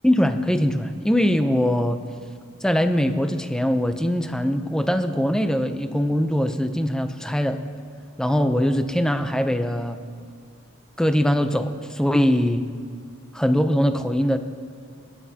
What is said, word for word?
听出来，可以听出来，因为我在来美国之前，我经常，我当时国内的一工工作是经常要出差的，然后我就是天南海北的各个地方都走，所以很多不同的口音的